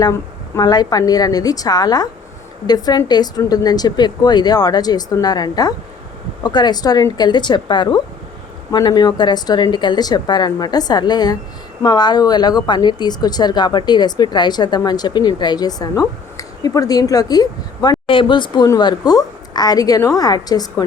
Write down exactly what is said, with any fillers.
ఇలా మలై పన్నీర్ అనేది చాలా డిఫరెంట్ టేస్ట్ ఉంటుందని చెప్పి ఎక్కువ ఇదే ఆర్డర్ చేస్తున్నారంట. ఒక రెస్టారెంట్కి వెళ్తే చెప్పారు, మొన్న మేము ఒక రెస్టారెంట్కి వెళ్తే చెప్పారనమాట. సర్లే మా వారు ఎలాగో పన్నీర్ తీసుకొచ్చారు కాబట్టి ఈ రెసిపీ ట్రై చేద్దామని చెప్పి నేను ట్రై చేశాను. ఇప్పుడు దీంట్లోకి వన్ టేబుల్ స్పూన్ వరకు ఆరిగనో యాడ్ చేసుకోండి.